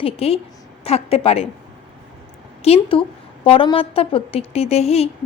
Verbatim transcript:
থেকেই থাকতে পারে, কিন্তু পরমাত্মা প্রত্যেকটি দেহেই